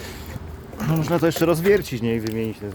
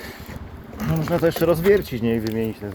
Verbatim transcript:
No, można to jeszcze rozwiercić, nie? I wymienić te